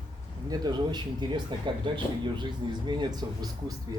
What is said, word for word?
Мне даже очень интересно, как дальше ее жизнь изменится в искусстве.